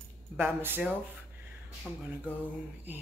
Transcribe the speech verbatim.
by myself. I'm gonna go and